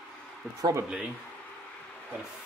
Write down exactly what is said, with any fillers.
would probably